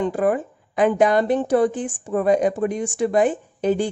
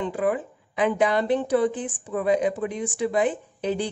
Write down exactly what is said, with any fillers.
control and damping torque is produced by eddy